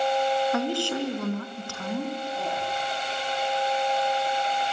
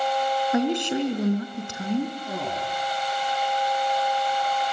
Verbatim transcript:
Are you sure you will not be tired?